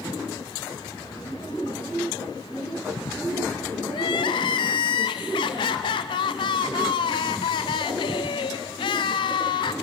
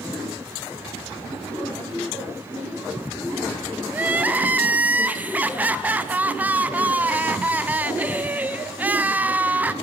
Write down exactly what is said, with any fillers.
(no speech)